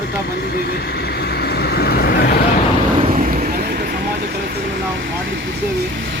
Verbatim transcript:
ಬಂದಿದ್ದೀವಿ. ಅನೇಕ ಸಮಾಜ ಕೆಲಸಗಳನ್ನು ನಾವು ಮಾಡಲಿಕ್ಕಿದ್ದೇವೆ.